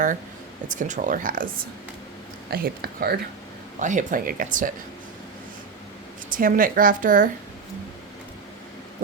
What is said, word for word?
its controller has. I hate that card. Well, I hate playing against it. Contaminant Grafter.